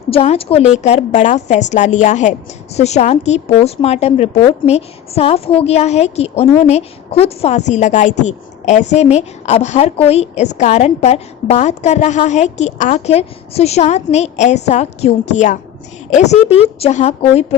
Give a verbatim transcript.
जांच को लेकर बड़ा फैसला लिया है। सुशांत की पोस्टमार्टम रिपोर्ट में साफ हो गया है कि उन्होंने खुद फांसी लगाई थी। ऐसे में अब हर कोई इस कारण पर बात कर रहा है कि आखिर सुशांत ने ऐसा क्यों किया। इसी बीच जहां कोई